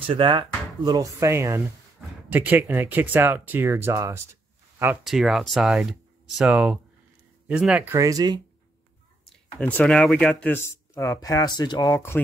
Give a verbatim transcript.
to that little fan to kick, and it kicks out to your exhaust, out to your outside. So isn't that crazy? And so now we got this uh, passage all clean.